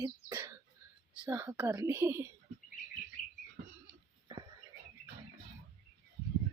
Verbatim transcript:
सहा कर ली।